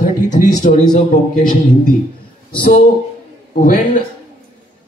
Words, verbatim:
thirty-three stories of Byomkesh in Hindi. So when